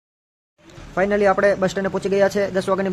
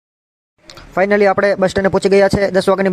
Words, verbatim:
Finally આપણે બસ સ્ટેન્ડે પહોંચી ગયા છે. દસ વાગ્યાની